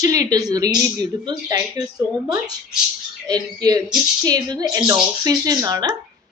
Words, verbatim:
Actually, it is really beautiful. Thank you so much. എനിക്ക് gift ചെയ്തത് എൻ്റെ ഓഫീസിൽ നിന്നാണ്.